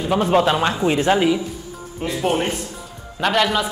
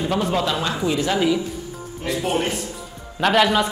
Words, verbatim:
Vamos botar um arco-íris ali. Uns pôneis. Na verdade, nós